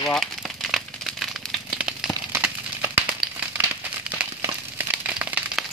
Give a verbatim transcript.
は